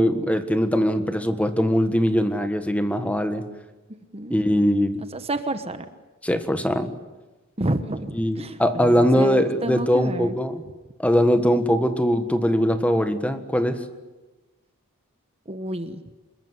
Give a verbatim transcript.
eh, tiene también un presupuesto multimillonario, así que más vale. Ujú. O Y sea, se esforzaron. se esforzaron. Y ha- hablando de, Sí, de tengo todo que un ver. poco, hablando de todo un poco, tu, tu película favorita, ¿cuál es? Uy.